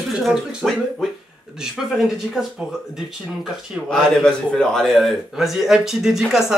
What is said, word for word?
Tu peux dire un truc, s'il te plaît? Oui, oui. Je peux faire une dédicace pour des petits de mon quartier. Allez, vas-y, fais-leur, allez, allez. Vas-y, un petit dédicace à